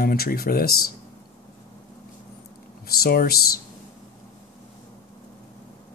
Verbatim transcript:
geometry for this. Source,